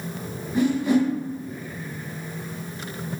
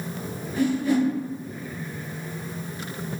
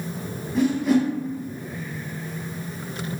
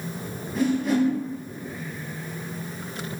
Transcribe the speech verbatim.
(no speech)